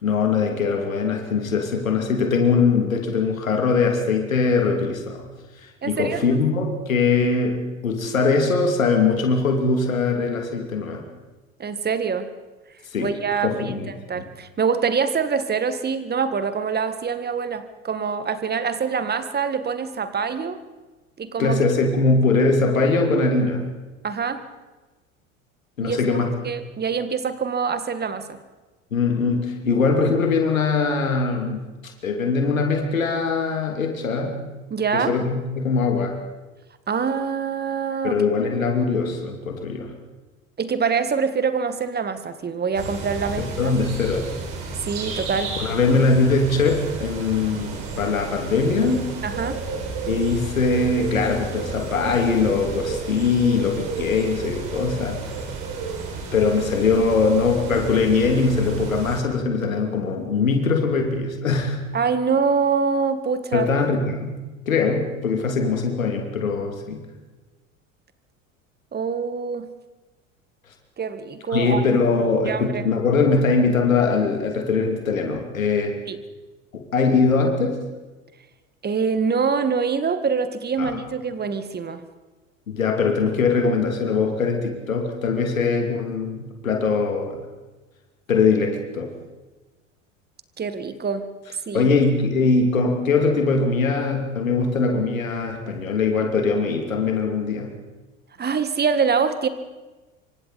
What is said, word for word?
No, no de quedar buena, es que ni se hace con aceite. Tengo un, de hecho, tengo un jarro de aceite reutilizado. ¿En Y serio? confirmo que usar eso sabe mucho mejor que usar el aceite nuevo. ¿En serio? Voy Sí, a, voy a confirmo. intentar. Me gustaría hacer de cero, sí. No me acuerdo cómo la hacía mi abuela. Como al final haces la masa, le pones zapallo y como Clase que... hacer como un puré de zapallo con harina. Ajá. Y no Y sé eso qué más. como que... Y ahí empiezas como a hacer la masa. Mm, mm. Igual, por ejemplo, viene una, eh, venden una mezcla hecha que solo ¿Ya? tiene como agua, Ah, pero ok. igual es laborioso, encuentro yo. Es que para eso prefiero como hacer la masa. Si voy a comprar la ¿Cierto? mezcla. De cero. Sí, total. Una vez me la di de chef en- para la pandemia Ajá. e hice, claro, con zapallo, y lo cocí, lo piqué, no sé qué cosa. Pero me salió, no calculé bien y me salió poca masa, entonces me salieron como micro sopaipillas. Ay, no, Pero pucha. estaban ricas, creo, porque fue hace como cinco años, pero sí. Oh, qué rico. Oye, Ay, pero qué escu- me hambre. acuerdo que me estaba invitando al, al restaurante italiano. Sí. Eh, ¿has ido antes? Eh, no, no he ido, pero los chiquillos me han dicho que Ah, es buenísimo. ya, pero tenemos que ver recomendaciones. Voy a buscar en TikTok, tal vez es un plato predilecto. Qué rico. Oye, Sí. ¿y, y con qué otro tipo de comida? A mí me gusta la comida española, igual podríamos ir también algún día. Ay, sí, el de la hostia.